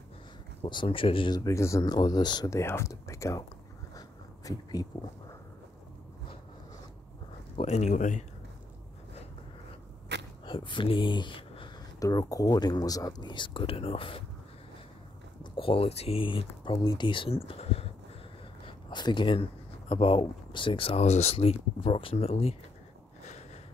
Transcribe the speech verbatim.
But some churches are bigger than others, so they have to pick out a few people. But anyway, hopefully the recording was at least good enough. The quality probably decent. After getting about six hours of sleep approximately,